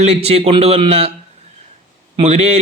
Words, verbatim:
കൊണ്ടുവന്ന മുതിരേരി